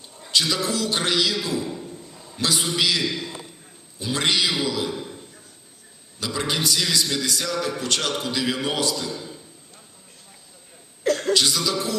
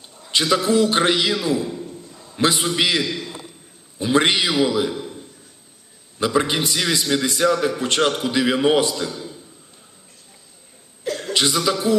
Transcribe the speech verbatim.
Чи таку Україну ми собі омріювали наприкінці вісімдесятих, початку дев'яностих? Чи за таку